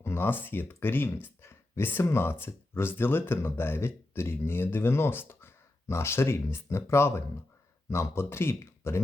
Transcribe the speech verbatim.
у нас є така рівність. вісімнадцять розділити на дев'ять дорівнює дев'яносто. Наша рівність неправильна. Нам потрібно перемістити